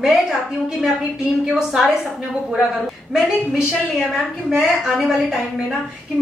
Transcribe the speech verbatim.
मैं चाहती हूँ कि मैं अपनी टीम के वो सारे सपनों को पूरा करूँ। मैंने एक मिशन लिया मैम कि मैं आने वाले टाइम में ना कि